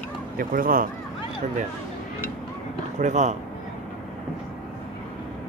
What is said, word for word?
でこれがなんだよこれが